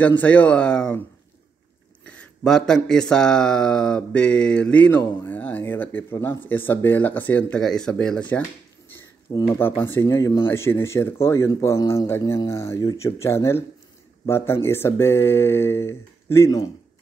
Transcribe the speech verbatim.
Yan sa'yo, uh, batang Isabelino. Ayan, ang hirap i-pronounce. Isabela kasi yung taga Isabela siya. Kung mapapansin nyo, yung mga isinishare ko, yun po ang, ang kanyang uh, YouTube channel. Batang Isabelino.